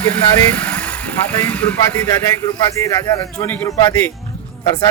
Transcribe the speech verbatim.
ગિરનારે માતાની કૃપાથી, દાદાની કૃપાથી, રાજા રણછોડની કૃપાથી